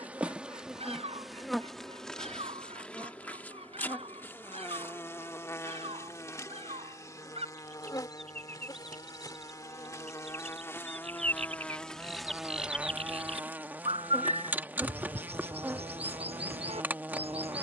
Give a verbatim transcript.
(no speech)